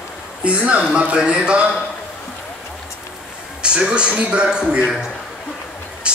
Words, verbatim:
I znam mapę nieba, czegoś mi brakuje.